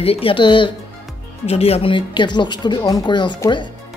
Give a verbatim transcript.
ইয়াতে যদি আপুনি কেপলক্স যদি অন কৰে অফ কৰে